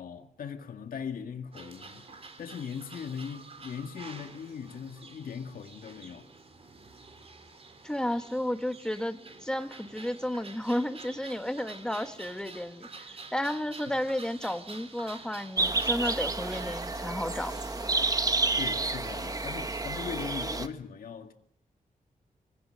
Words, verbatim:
哦，但是可能带一点点口音。但是年轻人的英年轻人的英语真的是一点口音都没有。对啊，所以我就觉得既然普及率这么高，其实你为什么一定要学瑞典语？但他们说在瑞典找工作的话，你真的得会瑞典语才好找。对，是的。但是但是瑞典语为什么要